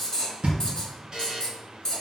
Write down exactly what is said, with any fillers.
(no speech)